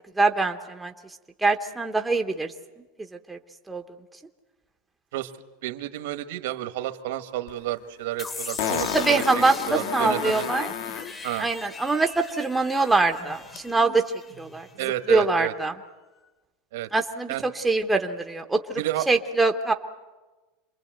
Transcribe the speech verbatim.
güzel bir antrenman çeşidi. Gerçi sen daha iyi bilirsin fizyoterapist olduğun için. CrossFit benim dediğim öyle değil ya, böyle halat falan sallıyorlar, bir şeyler yapıyorlar. Tabii halatla sallıyorlar. Ha. Aynen ama mesela tırmanıyorlar da, şınav da çekiyorlar, evet, zıplıyorlar evet, da. Evet. Evet. Aslında birçok yani, şeyi barındırıyor. Oturup biri, şey kilo kap